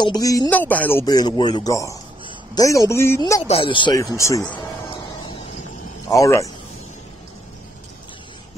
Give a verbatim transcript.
don't believe nobody obeying the word of God. They don't believe nobody is saved from sin. All right.